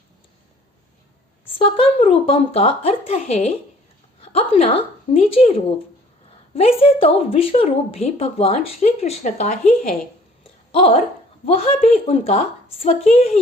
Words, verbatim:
स्वकम रूपम का अर्थ है अपना निजी रूप। वैसे तो विश्व रूप भी भगवान श्री कृष्ण का ही है और वह भी उनका स्वकीय